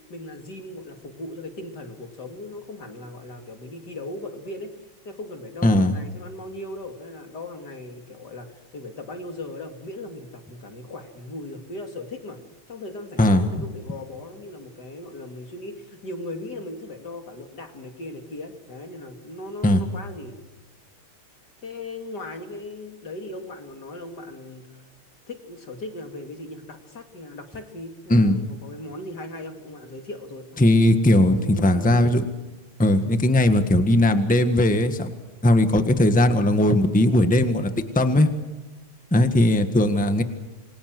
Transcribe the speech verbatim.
mình là gym gọi là phục vụ cho cái tinh thần của cuộc sống ấy, nó không hẳn là gọi là kiểu mình đi thi đấu vận động viên ấy, nên không cần phải đo hàng ngày xem ăn bao nhiêu đâu, hay là đo hàng ngày kiểu gọi là mình phải tập bao nhiêu giờ đâu, miễn là mình tập mình cảm thấy khỏe mình vui được, đấy là sở thích mà. Trong thời gian rảnh rỗi mình không thể gò bó nó như là một cái gọi là mình suy nghĩ, nhiều người nghĩ là mình cứ phải đo cả lượng đạm này kia này kia ấy, đấy nên là nó nó nó quá gì. Thế ngoài những cái đấy thì ông bạn còn nói là ông bạn thích sở thích là về cái gì nhỉ? Đọc sách, đọc sách thì ừ. có cái món gì hay hay không? Ông bạn giới thiệu rồi. Thì kiểu thỉnh thoảng ra ví dụ ờ, những cái ngày mà kiểu đi làm đêm về ấy, xong sau thì có cái thời gian gọi là ngồi một tí buổi đêm gọi là tĩnh tâm ấy. Đấy thì thường là nghe,